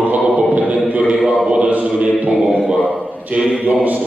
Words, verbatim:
하고 보편된 교회와 모든 성도의 통공과 저희 용서